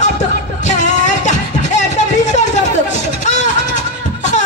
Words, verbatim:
একটা একটা ভীষণ শব্দ।